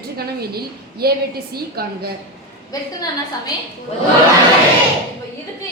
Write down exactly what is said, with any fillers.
கணவியலில் ஏ வெட்டு சி காண்க. வெட்டுனா என்ன சாமி? இப்போ இதுக்கு